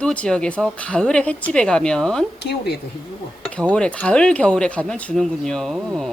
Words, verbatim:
또 지역에서 가을에 횟집에 가면 겨울에도 해주고 겨울에 가을 겨울에 가면 주는군요. 음.